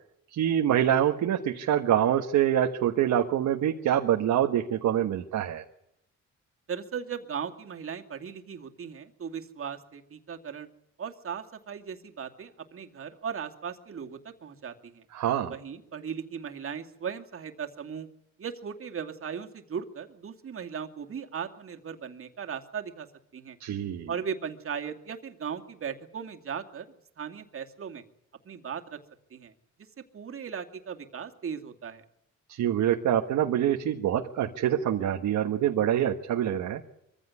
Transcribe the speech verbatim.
कि महिलाओं की ना शिक्षा गाँव से या छोटे इलाकों में भी क्या बदलाव देखने को हमें मिलता है? दरअसल जब गांव की महिलाएं पढ़ी लिखी होती हैं तो वे स्वास्थ्य, टीकाकरण और साफ सफाई जैसी बातें अपने घर और आसपास के लोगों तक पहुंचाती हैं। हाँ, वहीं पढ़ी लिखी महिलाएं स्वयं सहायता समूह या छोटे व्यवसायों से जुड़कर दूसरी महिलाओं को भी आत्मनिर्भर बनने का रास्ता दिखा सकती हैं। जी। और वे पंचायत या फिर गांव की बैठकों में जाकर स्थानीय फैसलों में अपनी बात रख सकती हैं, जिससे पूरे इलाके का विकास तेज होता है। जी, मुझे लगता है आपने ना मुझे ये चीज़ बहुत अच्छे से समझा दी और मुझे बड़ा ही अच्छा भी लग रहा है।